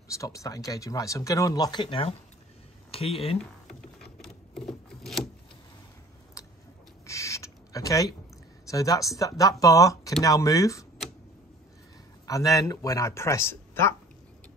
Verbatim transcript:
stops that engaging. Right, so I'm going to unlock it now. Key in. Okay, so that's that, that bar can now move. And then when I press that